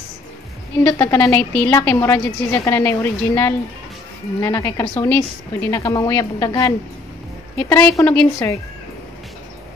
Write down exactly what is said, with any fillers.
Nindot ang kananay tila kay mura jud siya kananay original na na kay karsonis, pwede na ka manguyab og daghan. I-try ko nag-insert.